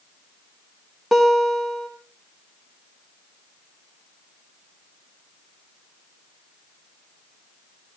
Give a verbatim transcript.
(no speech)